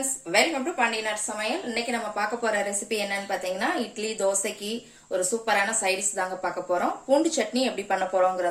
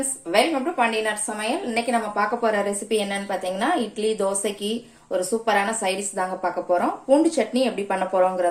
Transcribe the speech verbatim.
Welcome to Pandiyanar சமையல். இன்னைக்கு நம்ம பார்க்க போற ரெசிபி என்னன்னு பாத்தீங்கன்னா இட்லி தோசைக்கு ஒரு சூப்பரான சைடிஷ் தாங்க பார்க்க போறோம். பூண்டு சட்னி எப்படி பண்ண போறோங்கிறது